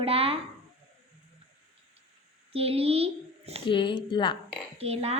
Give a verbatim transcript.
केळा केली केला केला